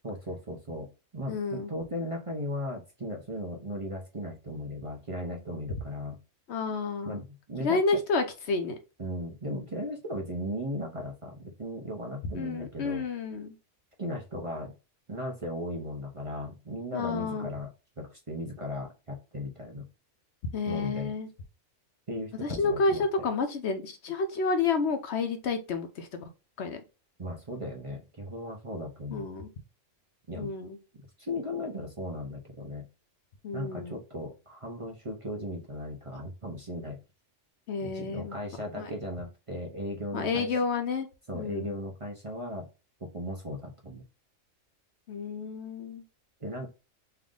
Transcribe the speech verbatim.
そうそうそうそう。まあ、うん、当然中には好きな、そういうのノリが好きな人もいれば嫌いな人もいるから。あ、まあ、嫌いな人はきついね。うん。でも嫌いな人は別ににだからさ、別に呼ばなくてもいいんだけど、うんうん、好きな人がなんせ多いもんだから、みんなが自ら企画して自らやってみたいな。へえー。私の会社とかマジでなな、はち割はもう帰りたいって思ってる人ばっかりで。まあそうだよね。基本はそうだと思う。うん、いや、うん、普通に考えたらそうなんだけどね。うん、なんかちょっと半分宗教じみた何かあるかもしれない。うちの会社だけじゃなくて、営業の会社、まあ、営業はね。そう、営業の会社は、ここもそうだと思う。うん、で、なん